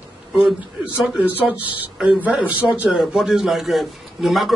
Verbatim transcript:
But such, such, uh, such uh, bodies like uh, the macro